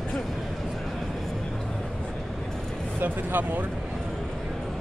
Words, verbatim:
seven fifty hot motor.